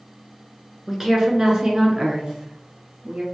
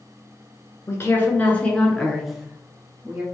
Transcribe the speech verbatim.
We care for nothing on earth. We are